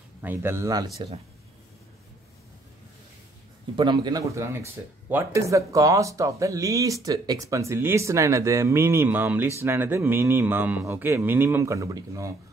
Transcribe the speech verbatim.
நான் இதெல்லாம் அழிச்சிடுறேன். இப்போ நமக்கு என்ன கொடுத்துருக்காங்க next, what is the cost of the least expensive. லீஸ்ட்னா என்னது, மினிமம். லீஸ்ட்னா என்னது, மினிமம். ஓகே, மினிமம் கண்டுபிடிக்கணும்.